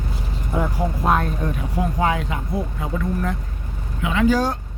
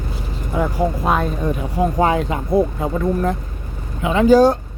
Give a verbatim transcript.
อะไรคลองควายเออแถวคลองควายสามโคกแถวปทุมนะแถวนั้นเยอะ